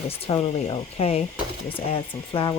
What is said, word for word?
It's totally okay. Just add some flour